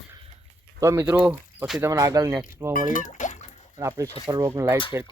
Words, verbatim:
તો મિત્રો પછી તમને આગળ નેક્સ્ટમાં મળીએ અને આપણી સફર વ્લોગને લાઈક શેર